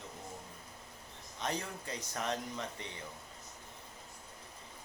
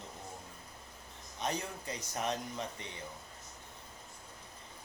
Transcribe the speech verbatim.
Ayon kay San Mateo